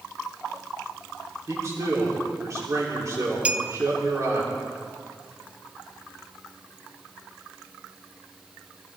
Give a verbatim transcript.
Keep still, restrain yourself, shut your eyes.